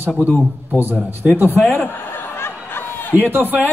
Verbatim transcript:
sa budú pozerať. Je to fér? Je to fér?